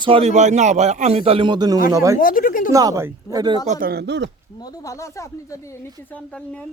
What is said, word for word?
Sorry ভাই, না ভাই আমি তাহলে মধু নেবো না ভাই, না ভাই এটা কথা না, দূর মধু ভালো আছে, আপনি যদি নিতে চান তাহলে নেন।